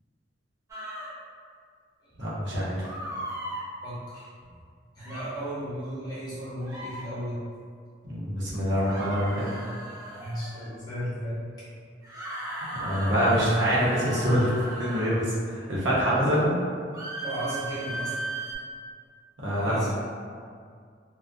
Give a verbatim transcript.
لا مش عارف. فكر. احنا اول ما بنقول اي سؤال بنقول ايه في الاول؟ بسم الله الرحمن الرحيم. ماشي يلا سهل سؤالك. انا بقى مش عارف اسم السورة منه ايه بس. الفاتحة مثلا. اوعى اصل كلمة اصلا. آه لا. اصل.